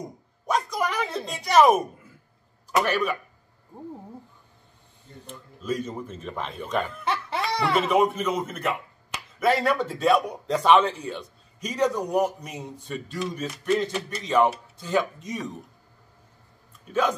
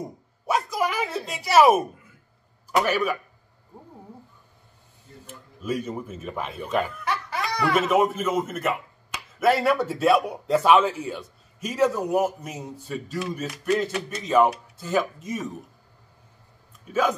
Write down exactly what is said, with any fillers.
What's going on in this bitch, yo? Okay, here we go. Ooh. Legion, we finna get up out of here, okay? we finna go, we finna go, we finna go. That ain't nothing but the devil. That's all it is. He doesn't want me to do this, finish this video to help you. He doesn't.